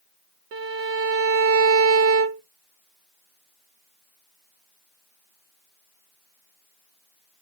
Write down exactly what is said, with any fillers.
(no speech)